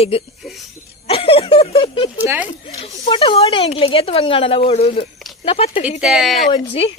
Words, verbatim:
photo ಓಡಿ ಎಂಕ್ಲಿಗೆ ಎತ್ತು ಬಂಗಾಣಲ್ಲ ಓಡುವುದು ನಾ ಪತ್ತು ಒಂಜಿ